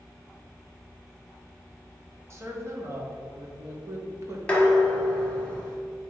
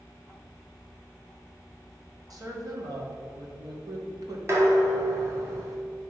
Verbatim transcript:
Serve them up with, with, with put